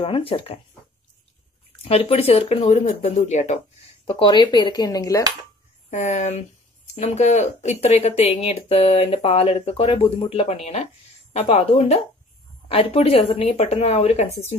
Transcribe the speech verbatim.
വേണം ചേർക്കാൻ. അരിപ്പൊടി ചേർക്കണം ഒരു നിർബന്ധമില്ല കേട്ടോ. ഇപ്പൊ കുറെ പേരൊക്കെ ഉണ്ടെങ്കിൽ നമുക്ക് ഇത്രയൊക്കെ തേങ്ങ എടുത്ത് അതിന്റെ പാലെടുത്ത് കുറെ ബുദ്ധിമുട്ടുള്ള പണിയാണ്. അപ്പൊ അതുകൊണ്ട് അരിപ്പൊടി ചേർത്തിട്ടുണ്ടെങ്കിൽ പെട്ടെന്ന് ആ ഒരു കൺസിസ്റ്റൻസി